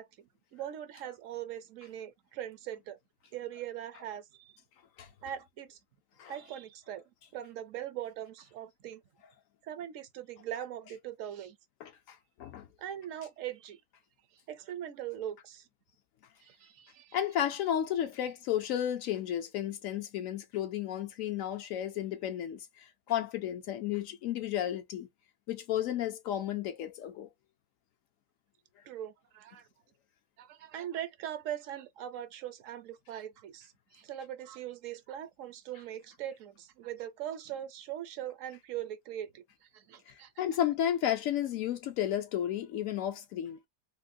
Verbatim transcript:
Bollywood has always been a trendsetter. Every era has had its iconic style, from the bell bottoms of the seventies to the glam of the two thousands. And now edgy, experimental looks. And fashion also reflects social changes. For instance, women's clothing on screen now shares independence, confidence, and individu- individuality, which wasn't as common decades ago. True. And red carpets and award shows amplify this. Celebrities use these platforms to make statements, whether cultural, social, and purely creative. And sometimes fashion is used to tell a story even off screen.